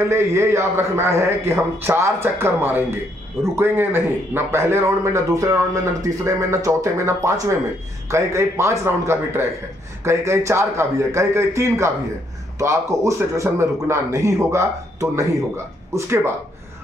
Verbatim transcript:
पहले ये याद रखना है कि हम चार चक्कर मारेंगे, रुकेंगे नहीं, ना पहले राउंड में, ना दूसरे राउंड में, ना तीसरे में, ना चौथे में, ना पांचवें में। कहीं कहीं पांच राउंड का भी ट्रैक है, कहीं कहीं चार का भी है, कहीं कहीं तीन का भी है। तो आपको उस सिचुएशन में रुकना नहीं होगा तो नहीं होगा। उसके बाद